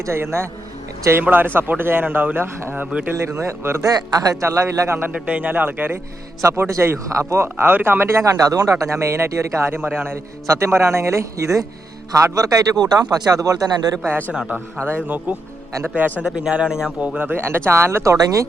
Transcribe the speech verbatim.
ചെയ്യുന്ന ചെയ്യുമ്പോൾ ആരും സപ്പോർട്ട് ചെയ്യാനുണ്ടാവില്ല. വീട്ടിലിരുന്ന് വെറുതെ ചള്ളവില്ല കണ്ടന്റ് ഇട്ട് കഴിഞ്ഞാൽ ആൾക്കാർ സപ്പോർട്ട് ചെയ്യും. അപ്പോൾ ആ ഒരു കമൻറ്റ് ഞാൻ കണ്ടു. അതുകൊണ്ടാട്ടോ ഞാൻ മെയിനായിട്ട് ഈ ഒരു കാര്യം പറയുകയാണെങ്കിൽ, സത്യം പറയുകയാണെങ്കിൽ ഇത് ഹാർഡ് വർക്കായിട്ട് കൂട്ടാം, പക്ഷേ അതുപോലെ തന്നെ എൻ്റെ ഒരു പാഷനാട്ടോ. അതായത് നോക്കൂ, എൻ്റെ പാഷൻ്റെ പിന്നാലെയാണ് ഞാൻ പോകുന്നത്. എൻ്റെ ചാനൽ തുടങ്ങി